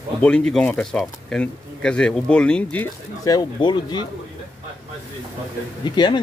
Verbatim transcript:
O bolinho de goma, pessoal. Quer, quer dizer, o bolinho de... Isso é o bolo de... De que é, menino?